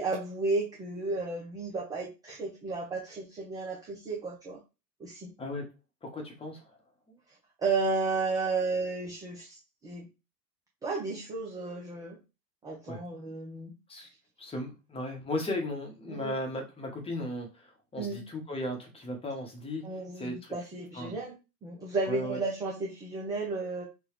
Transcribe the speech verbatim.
avouer que, heu, lui, il va pas être très il va pas très, très bien l'apprécier quoi, tu vois? Aussi. Ah ouais, pourquoi tu penses? Heu, je sais pas des choses, heu, je Ouais. attends, hem S somme ouais, moi aussi avec mon Mmh mh. ma ma ma copine, on on se Mmh. dit tout quand il y a un truc qui va pas, on se dit, On vous c'est des dit bah, trucs c'est enfin génial. Mmh, vous avez ouais, une ouais. relation assez fusionnelle, heu